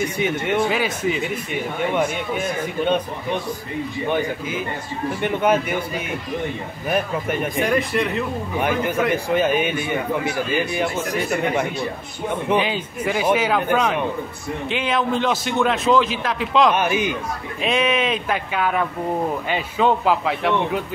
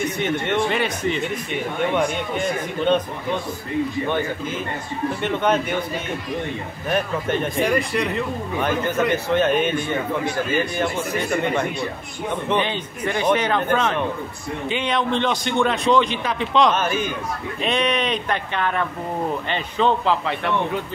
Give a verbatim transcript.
Merecido, viu? Merecido. Merecido. Eu, Arinha, que é segurança de todos nós aqui. Em primeiro lugar, é Deus que, né, protege a gente. Seresteiro, viu? Mas Deus abençoe a ele, a família dele e a vocês também, Barrigudo. Tamo junto. Seresteiro, Fran, quem é o melhor segurança hoje em Itapipoca? Ari. Eita, cara, boa. É show, papai. Tamo junto.